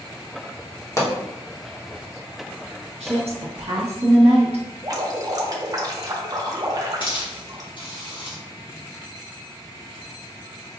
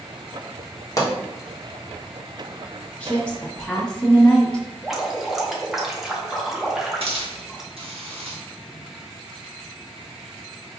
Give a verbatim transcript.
Ships that passed in the night.